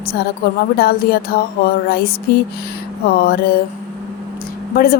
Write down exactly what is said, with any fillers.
सारा कौरमा भी डाल दिया था और राइस भी, और बड़े